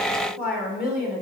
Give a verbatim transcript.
require a million